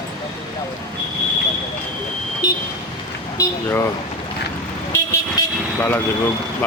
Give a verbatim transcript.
Yo. Bala gitu.